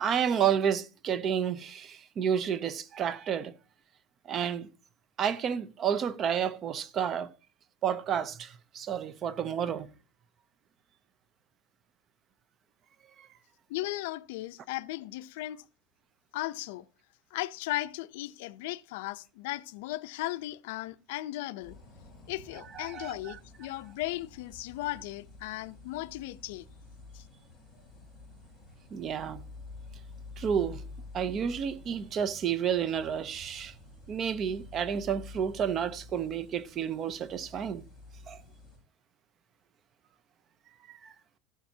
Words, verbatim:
I am always getting usually distracted, and I can also try a postcard podcast. Sorry for tomorrow. You will notice a big difference also. I try to eat a breakfast that's both healthy and enjoyable. If you enjoy it, your brain feels rewarded and motivated. Yeah, true. I usually eat just cereal in a rush. Maybe adding some fruits or nuts could make it feel more satisfying.